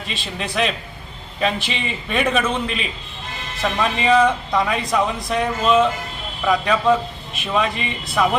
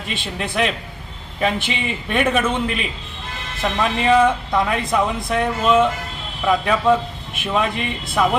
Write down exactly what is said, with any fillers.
जी शिंदेसाहेब यांची भेट घडवून दिली। सन्माननीय तानाजी सावंत साहेब व प्राध्यापक शिवाजी सावंत